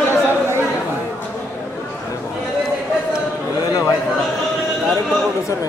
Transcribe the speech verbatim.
ले लो भाई, direct producer है।